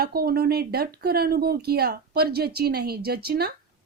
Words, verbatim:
को उन्होंने डट कर अनुभव किया, पर जची नहीं। जचना